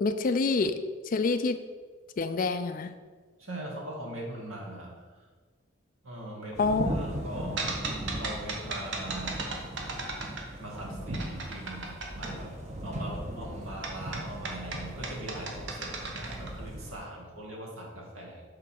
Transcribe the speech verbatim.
เม็ดเชอรี่เชอรี่ที่เสียงแดงอะนะใช่แล้วเขาก็เอาเม็ดมันมาเออเม็ดอ๋อมันมาแล้วก็เอาเม็ดมามาขัดสีเอามาเอามาล้างเอามาอะไรก็จะมีลายผลิตสารเขาเรียกว่าสารกาแฟ